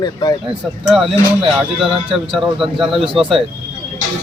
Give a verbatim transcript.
नाही सत्ता आली म्हणून नाही, अजितदादांच्या विचारावर ज्यांना विश्वास आहे